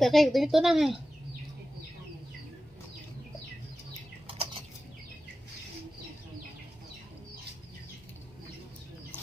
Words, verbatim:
kayak gitu itu nah.